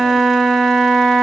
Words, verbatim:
(no speech)